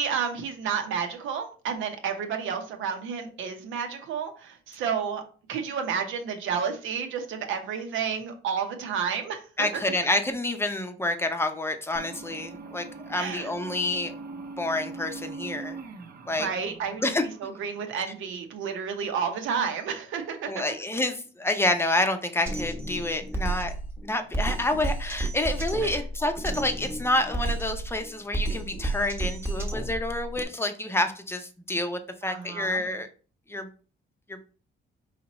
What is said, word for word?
um, he's not magical, and then everybody else around him is magical. So could you imagine the jealousy just of everything all the time? I couldn't. I couldn't even work at Hogwarts, honestly. Like, I'm the only boring person here. Like, Right? I would just be so green with envy literally all the time. like his uh, yeah, no, I don't think I could do it. Not not be- I, I would ha- and it really it sucks that like it's not one of those places where you can be turned into a wizard or a witch. Like you have to just deal with the fact that Uh-huh. you're you're you're